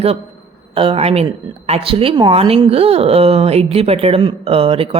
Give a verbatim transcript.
I mean actually morning idli పెట్టడం record